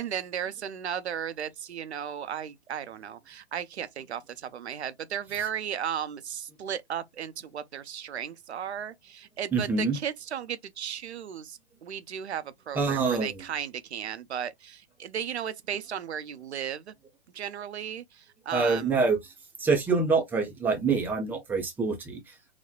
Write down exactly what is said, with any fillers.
And then there's another that's, you know, I I don't know. I can't think off the top of my head, but they're very um split up into what their strengths are. And, but the Mhm. kids don't get to choose. We do have a program where they Oh. kind of can, but they, you know, it's based on where you live generally. Oh Um, no. So if you're not very like me, I'm not very sporty.